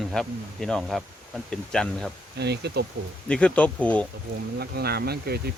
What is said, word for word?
ครับพี่น้องครับมันเป็นจันครับอันนี้คือตัวผูนี่คือตัวผูตัวผูมันลักษณะมันเกิดที่